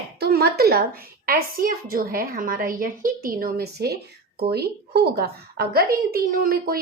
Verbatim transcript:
तो मतलब H C F जो है हमारा यही तीनों में से कोई होगा। अगर इन तीनों में कोई